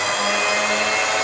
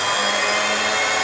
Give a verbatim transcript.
(no speech)